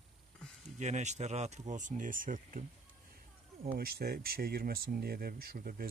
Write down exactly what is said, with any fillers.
Gene işte rahatlık olsun diye söktüm. O işte bir şey girmesin diye de şurada bez